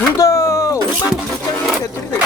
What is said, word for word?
둘 다 엉망진창의 배틀이 될